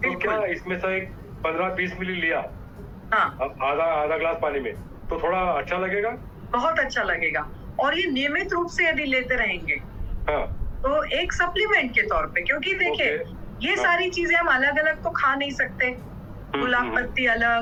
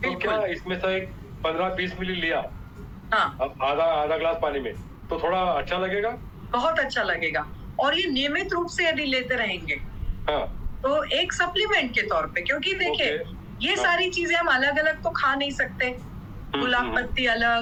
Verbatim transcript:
क्या इसमें से एक पंद्रह बीस मिली लिया, हाँ, आधा आधा ग्लास पानी में, तो थोड़ा अच्छा लगेगा, बहुत अच्छा लगेगा। और ये नियमित रूप से यदि लेते रहेंगे, हाँ, तो एक सप्लीमेंट के तौर पे, क्योंकि देखिए ये हाँ, सारी चीजें हम अलग अलग तो खा नहीं सकते, गुलाब पत्ती अलग,